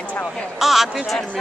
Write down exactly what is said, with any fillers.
Tell him. Oh, I've been to the